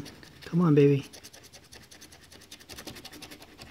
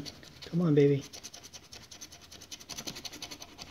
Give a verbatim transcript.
Come on, baby.